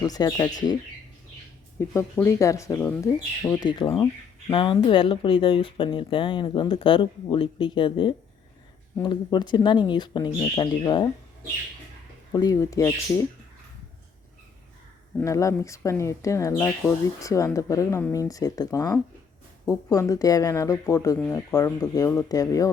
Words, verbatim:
சேர்த்தாச்சு. இப்போ புளி கரைசல் வந்து ஊற்றிக்கலாம். நான் வந்து வெள்ளை புளி தான் யூஸ் பண்ணியிருக்கேன். எனக்கு வந்து கருப்பு புளி பிடிக்காது. உங்களுக்கு பிடிச்சிருந்தா நீங்கள் யூஸ் பண்ணிக்கங்க. கண்டிப்பாக புளி ஊற்றியாச்சு. நல்லா மிக்ஸ் பண்ணிவிட்டு நல்லா கொதித்து வந்த பிறகு நம்ம மீன் சேர்த்துக்கலாம். உப்பு வந்து தேவையான அளவு போட்டுக்கோங்க. குழம்புக்கு எவ்வளோ தேவையோ